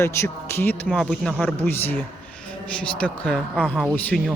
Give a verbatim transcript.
Чи кіт, мабуть, на гарбузі. Щось таке. Ага, ось у нього.